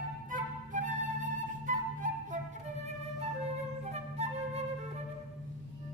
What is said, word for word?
(no speech)